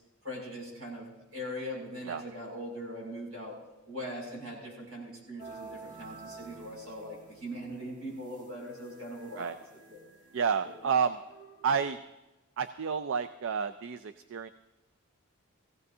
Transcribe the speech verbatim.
prejudice kind of area, but then as I got older, I moved out west and had different kind of experiences in different towns and cities where I saw like the humanity in people a little better, so it was kind of a right. Yeah, um, I I feel like uh, these experiences